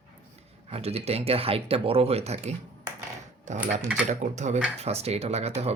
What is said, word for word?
আর যদি ট্যাঙ্কের হাইটটা বড় হয়ে থাকে তাহলে আপনি যেটা করতে হবে, ফার্স্টে এটা লাগাতে হবে।